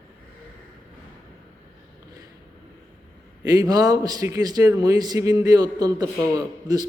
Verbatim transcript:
এই ভাব শ্রীকৃষ্ণের মহিষীবৃন্দে অত্যন্ত